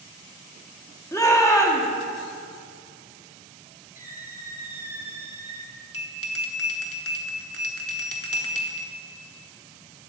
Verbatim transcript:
(no speech)